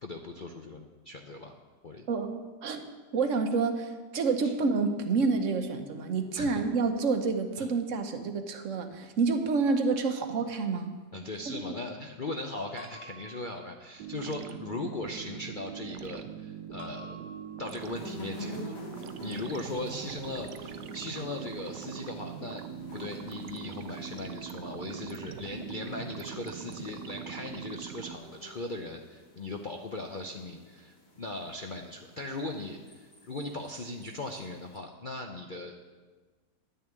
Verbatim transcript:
不得不做出这个选择吧，我理解。哦，我想说，这个就不能不面对这个选择吗？你既然要做这个自动驾驶这个车了，你就不能让这个车好好开吗？嗯，对，是嘛？那如果能好好开，它肯定是会好开。就是说，如果行驶到这一个，呃，到这个问题面前，你如果说牺牲了，牺牲了这个司机的话，那不对，你你以后买谁买你的车嘛？我的意思就是连连买你的车的司机，连开你这个车厂的车的人，你都保护不了他的性命，那谁买你的车？但是如果你如果你保司机，你去撞行人的话，那你的